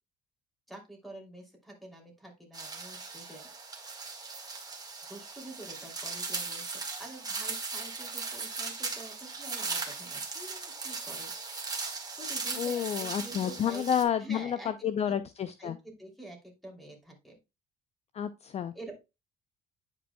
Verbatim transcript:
চাকরি করেন, মেসে থাকেন, আমি থাকি না, আমিও স্টুডেন্ট। দুষ্টুমি করে তার কলিগ বলছে, "আরে ভাই সাইকেল করে সাইকেল তো অত সময় লাগার কথা না। কি জানি কি করে? শুধু ও বসে আছে আচ্ছা কিন্তু ঝামেলা, বাইকে" হ্যাঁ, ঝামেলা পাকিয়ে একেকটা দেওয়ার একটা চেষ্টা। বাইকে দেখে একেকটা মেয়ে থাকে। আচ্ছা। এর